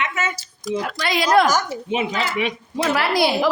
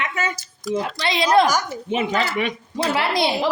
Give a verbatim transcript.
พักเลยไปเห็นด้วยม้วนพักเลยม้วนพักนี่